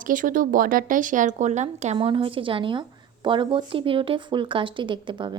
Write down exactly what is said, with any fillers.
আজকে শুধু বর্ডারটাই শেয়ার করলাম, কেমন হয়েছে জানিও। পরবর্তী ভিডিওতে ফুল কাজটি দেখতে পাবে।